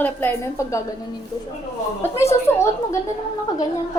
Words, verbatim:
reply nun pag gaganunin ko siya. Ba't may susuot? Maganda naman nakaganyan ka.